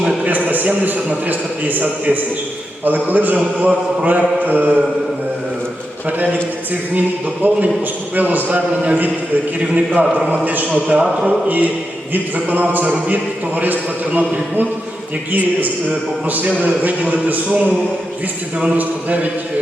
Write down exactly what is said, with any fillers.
триста сімдесят на триста п'ятдесят тисяч. Але коли вже проєкт перелік цих змін і доповнень, поступило звернення від керівника драматичного театру і від виконавця робіт товариства «Тернопільбуд», які попросили виділити суму двісті дев'яносто дев'ять